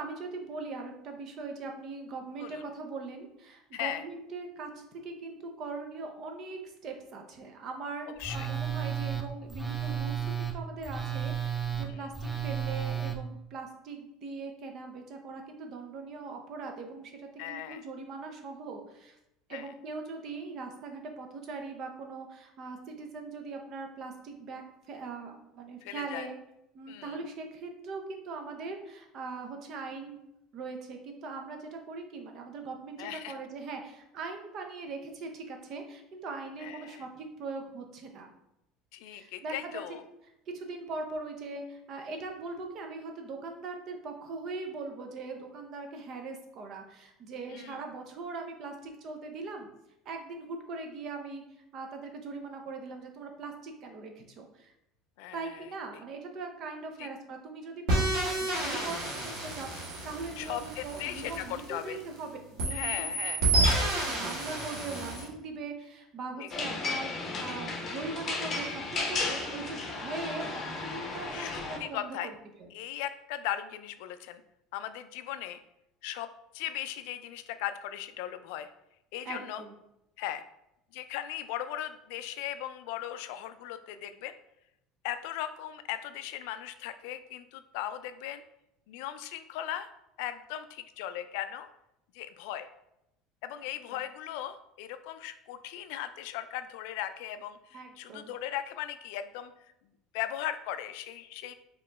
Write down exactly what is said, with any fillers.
আমি যদি বলি আরেকটা বিষয় যে আপনি গভর্নমেন্টের বলুন। কথা বললেন, হ্যাঁ, গভর্নমেন্টের কাছ থেকে কিন্তু করণীয় অনেক স্টেপস আছে। আমার আ অবশ্যই। মনে হয় যে এবং বিভিন্ন রুলসও কিন্তু আমাদের আছে যে হুম, প্লাস্টিক ফেললে এবং প্লাস্টিক দিয়ে কেনা-বেচা করা কিন্তু দণ্ডনীয় অপরাধ এবং সেটাতে কিন্তু হ্যাঁ, জরিমানা সহ এবং হ্যাঁ, কেউ যদি রাস্তাঘাটে পথচারী বা কোনো আ সিটিজেন যদি আপনার প্লাস্টিক ব্যাগ ফে আ মানে ফেলে ফেলে, যায়। উম হুম, তাহলে সেক্ষেত্রেও কিন্তু আমাদের আ হচ্ছে আইন রয়েছে। কিন্তু আমরা যেটা করি কি মানে আমাদের গভর্নমেন্ট যেটা হ্যাঁ, করে যে হ্যাঁ, আইন বানিয়ে রেখেছে ঠিক আছে, কিন্তু আইনের কোনো হ্যাঁ, সঠিক প্রয়োগ হচ্ছে না। ঠিক এটাই দেখা তো। যাচ্ছে কিছুদিন পর, পর ওই যে আ এটা বলব কি আমি হয়তো দোকানদারদের পক্ষ হয়েই বলব যে দোকানদারকে হ্যারাস করা। যে হুম, সারা বছর আমি প্লাস্টিক চলতে দিলাম। একদিন হুট করে গিয়ে আমি আ তাদেরকে জরিমানা করে দিলাম যে তোমরা প্লাস্টিক কেন রেখেছ? তাই কি হ্যাঁ, না? ঠিক, মানে এটা তো এক কাইন্ড অফ ঠিক। হ্যারাস করা। তুমি যদি প্লাস্টিক বন্ধ করতে চাও তাহলে সব নিয়মিত ক্ষেত্রেই নিয়ম সেটা করতে মেনে হবে। চলতে হবে। নিয়ম হ্যাঁ, হ্যাঁ, মামলা করবে, ওয়ার্নিং দিবে বা ঠিক। হচ্ছে আপনার আ জরিমানা করবে বা কিছু করবে হয়ে তিন মাস পর সত্যি এটা বন্ধ কথাই। করে দিবে। এই একটা দারুণ জিনিস বলেছেন। আমাদের জীবনে সবচেয়ে বেশি যেই জিনিসটা কাজ করে সেটা হলো ভয়। এইজন্য একদম। হ্যাঁ, যেখানেই বড়, বড় দেশে এবং বড় শহরগুলোতে দেখবেন এত রকম এত দেশের মানুষ থাকে কিন্তু তাও দেখবেন নিয়ম শৃঙ্খলা একদম ঠিক চলে। কেন? যে ভয়। এবং এই হুম, ভয়গুলো এরকম স কঠিন হাতে সরকার ধরে রাখে এবং শুধু একদম। ধরে রাখে মানে কি একদম ব্যবহার করে সেই সেই